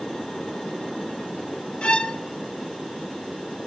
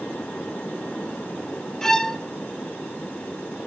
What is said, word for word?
(no speech)